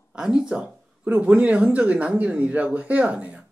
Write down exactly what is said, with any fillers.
아니죠. 그리고 본인의 흔적을 남기는 일이라고 해요, 안 해요?